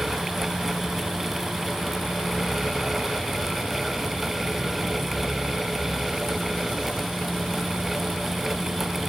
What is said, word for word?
(no speech)